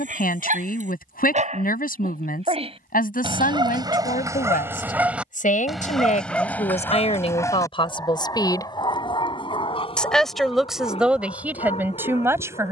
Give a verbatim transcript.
the pantry with quick, nervous movements as the sun went toward the west, saying to Maggie, who was ironing with all possible speed, "Esther looks as though the heat had been too much for her.